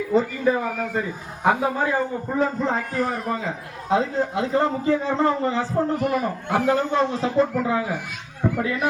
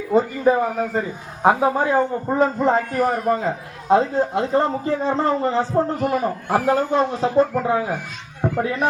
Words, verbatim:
Working டேவா இருந்தாலும் சரி அந்த மாதிரி அவங்க ஃபுல் அண்ட் ஃபுல் ஆக்டிவா இருப்பாங்க. அதுக்கு அதுக்கெல்லாம் முக்கிய காரணம் அவங்க ஹஸ்பண்டும் சொல்லணும், அந்த அளவுக்கு அவங்க சப்போர்ட் பண்றாங்க. பட் என்ன